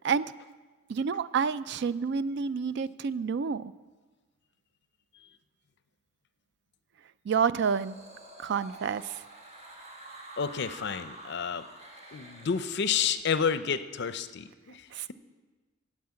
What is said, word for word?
And you know, I genuinely needed to know. Your turn. Confess. Okay, fine. Uh, do fish ever get thirsty?